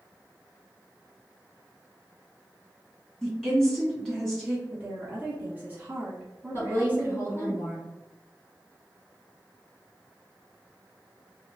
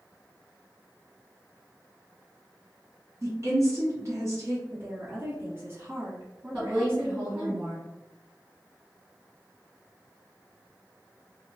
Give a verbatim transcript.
The instant to hesitate. But there are other things as hard. But William could hold no more.